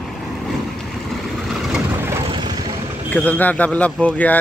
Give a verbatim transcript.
कितना डेवलप हो गया है।